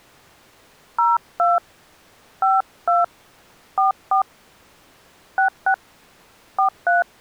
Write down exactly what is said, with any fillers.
(no speech)